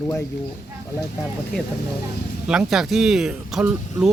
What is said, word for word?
ด้วยอยู่อะไรต่างประเทศทำนองหลังจากที่เขารู้